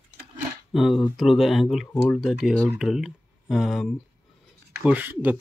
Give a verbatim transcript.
Uh, through the angle hole that you have drilled, um, push the